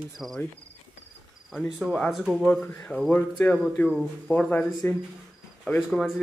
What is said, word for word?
छ है। अनि सो आजको वर्क वर्क चाहिँ अब त्यो पर्दा चाहिँ सेम अब यसकोमा चाहिँ